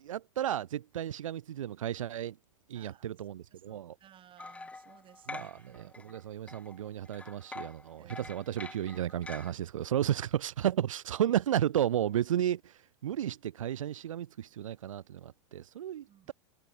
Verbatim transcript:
やったら絶対にしがみついてでも会社員やってると思うんですけど、そうですね。まあね、おかげさまで嫁さんも病院に働いてますし、あの下手すら私より給与いいんじゃないかみたいな話ですけど、それは嘘ですけど、あのそんなになるともう別に無理して会社にしがみつく必要ないかなというのがあって、それを言った